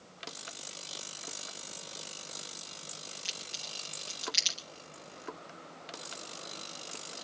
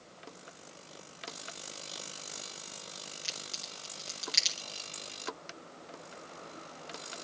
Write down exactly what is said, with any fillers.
(no speech)